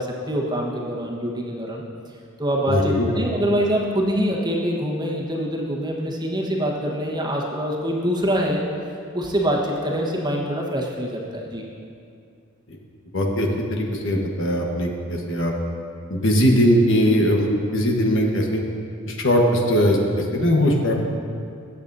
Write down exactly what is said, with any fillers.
सकते हो काम के दौरान, ड्यूटी के दौरान, तो आप बातचीत करें, अदरवाइज़ आप खुद ही अकेले घूमें, इधर-उधर घूमें, अपने सीनियर से बात कर लें या आस-पास कोई दूसरा है, उससे बातचीत करें, उससे माइंड थोड़ा फ्रेश फ़ील करता है। जी। जी, बहुत ही अच्छी तरीके से बताया आपने कि कैसे आप बिज़ी दिन की अ, बिज़ी दिन में कैसे शॉर्ट स कहते हैं ना वो शॉर्ट